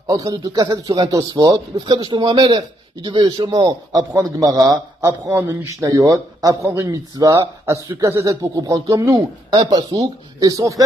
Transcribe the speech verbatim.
en train de te casser sur un Tosfot, le frère de Shlomo HaMelech. Il devait sûrement apprendre Gemara, apprendre Mishnayot, apprendre une mitzvah, à se casser la tête pour comprendre comme nous un pasouk, et son frère